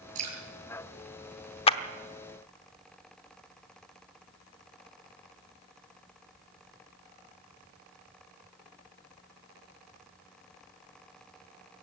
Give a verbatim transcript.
(no speech)